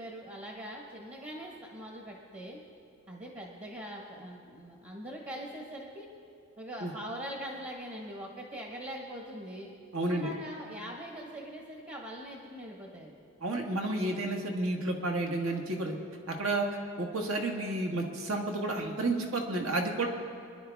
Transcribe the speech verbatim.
అలాగా చిన్నగానే మొదలు పెడితే అదే పెద్దగా అందరూ కలిసేసరికి ఒక పావురాల కథలాగేనండి, ఒక్కటి ఎగరలేకపోతుంది. అవునండి, యాభై కలిసి ఎగిరేసరికి ఆ వలన ఎత్తుకుని వెళ్ళిపోతాయి. అవును, మనం ఏదైనా సరే నీటిలో పడేయడం కానీ చేయకూడదు. అక్కడ ఒక్కోసారి ఈ మత్స్య సంపద కూడా అంతరించిపోతుందండి. అది కూడా